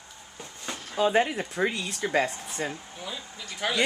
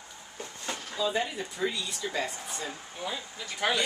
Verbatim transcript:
Oh, that is a pretty Easter basket, son. You want it? The guitar.